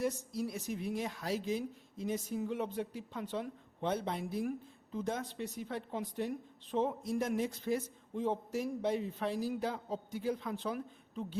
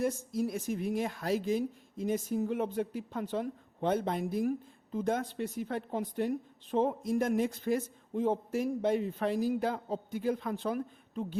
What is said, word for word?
in achieving a high gain in a single objective function while binding to the specified constraint. So in the next phase, we obtain by refining the optical function to give